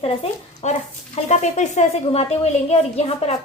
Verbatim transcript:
तरह से, और हल्का पेपर इस तरह से घुमाते हुए लेंगे और यहाँ पर आप